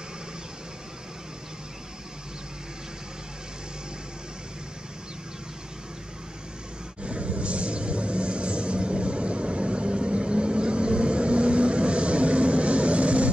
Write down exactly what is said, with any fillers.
(no speech)